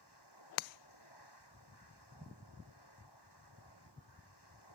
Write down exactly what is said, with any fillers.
(no speech)